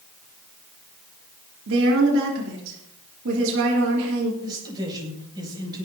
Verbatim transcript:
There on the back of it, with his right arm hanging. This division is into